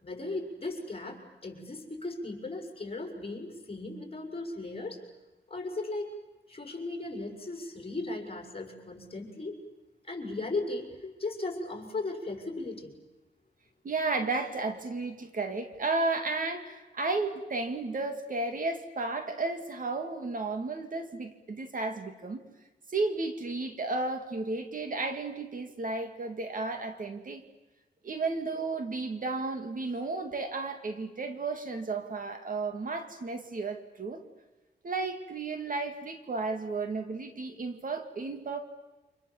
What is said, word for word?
Whether it, this gap exists because people are scared of being seen without those layers, or is it like social media lets us rewrite ourselves constantly and reality just doesn't offer that flexibility? Yeah, that's absolutely correct. Uh, and I think the scariest part is how normal this be- this has become. See, we treat uh, curated identities like uh, they are authentic, even though deep down we know they are edited versions of a, a much messier truth. Like real life requires vulnerability, imper-